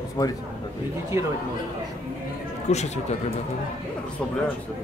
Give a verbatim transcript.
Смотрите. Медитировать можно. Кушать хотят ребята, да? Расслабляются.